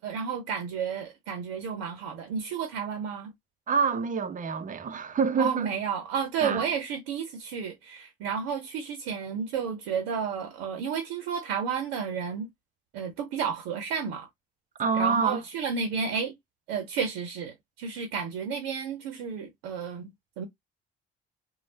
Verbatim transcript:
呃，然后感觉感觉就蛮好的。你去过台湾吗？啊，没有没有没有，哦，没有，哦，对，我啊，也是第一次去，然后去之前就觉得，呃，因为听说台湾的人，呃，都比较和善嘛，然后哦，去了那边，哎，呃，确实是，就是感觉那边就是，呃，怎么？